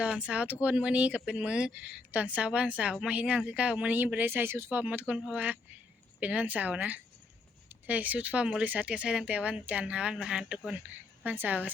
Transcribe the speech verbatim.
ตอนเช้าทุกคนมื้อนี้ก็เป็นมื้อตอนเช้าวันเสาร์มาเฮ็ดงานคือเก่ามื้อนี้บ่ได้ใส่ชุดฟอร์มมาทุกคนเพราะว่าเป็นวันเสาร์นะใส่ชุดฟอร์มบริษัทก็ใส่ตั้งแต่วันจันทร์หาวันพฤหัสทุกคนวันเสาร์